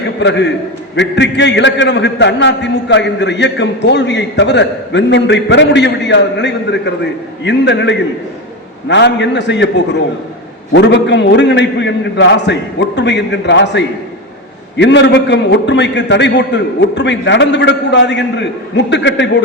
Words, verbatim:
பிறகு வெற்றிக்கே இலக்கணம் வகுத்த அதிமுக என்கிற இயக்கம் தோல்வியை தவிர வெண்ணொன்றை பெற முடிய முடியாத நிலை வந்திருக்கிறது. இந்த நிலையில் நாம் என்ன செய்ய போகிறோம்? ஒரு பக்கம் ஒருங்கிணைப்பு என்கின்ற ஆசை, ஒற்றுமை என்கின்ற ஆசை, இன்னொரு பக்கம் ஒற்றுமைக்கு தடை போட்டு ஒற்றுமை நடந்துவிடக் கூடாது என்று முட்டுக்கட்டை போடு